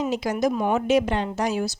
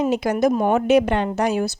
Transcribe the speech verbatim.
இன்றைக்கி வந்து மோர்டே பிராண்ட் தான் யூஸ்